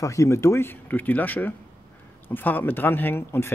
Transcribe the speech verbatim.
Einfach hier mit durch, durch die Lasche, am Fahrrad mit dranhängen und fertig.